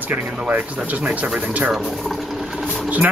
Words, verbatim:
getting in the way because that just makes everything terrible. So now